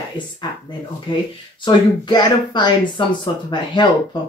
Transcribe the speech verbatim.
is at then, okay? So you gotta find some sort of a help